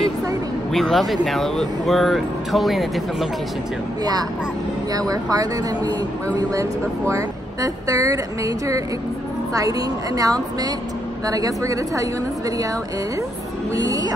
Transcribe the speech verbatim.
Exciting. We love it now. We're totally in a different location too. Yeah, yeah, we're farther than we where we lived before. The third major exciting announcement that I guess we're gonna tell you in this video is we